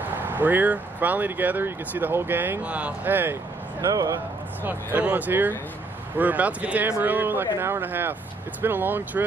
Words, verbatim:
We're here, finally together. You can see the whole gang. Wow. Hey, Noah. Everyone's here. We're about to get to Amarillo in like an hour and a half. It's been a long trip.